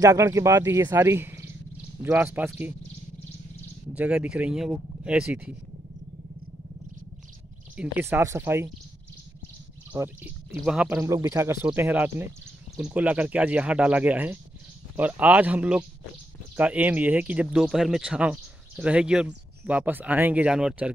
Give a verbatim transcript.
जागरण के बाद ये सारी जो आसपास की जगह दिख रही हैं वो ऐसी थी। इनकी साफ़ सफाई और वहाँ पर हम लोग बिछा कर सोते हैं रात में, उनको ला कर के आज यहाँ डाला गया है। और आज हम लोग का एम ये है कि जब दोपहर में छाँव रहेगी और वापस आएंगे जानवर चर